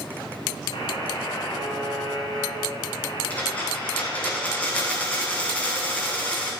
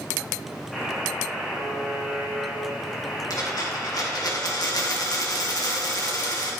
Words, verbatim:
(no speech)